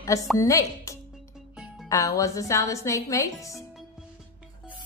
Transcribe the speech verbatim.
A snake. Uh, what's the sound a snake makes?